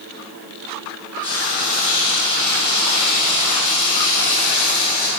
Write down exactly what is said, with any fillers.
(no speech)